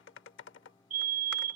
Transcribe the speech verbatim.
(no speech)